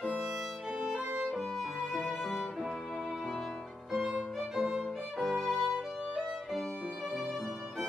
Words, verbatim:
(no speech)